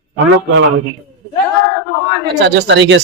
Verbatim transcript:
हम लोग अच्छा जिस तरीके